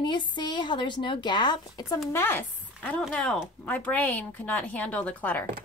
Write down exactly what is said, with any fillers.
Can you see how there's no gap? It's a mess. I don't know. My brain could not handle the clutter.